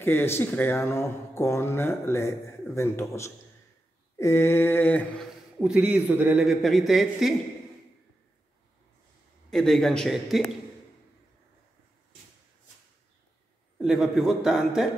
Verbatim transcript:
che si creano con le ventose. E utilizzo delle leve per i tetti e dei gancetti, leva pivottante,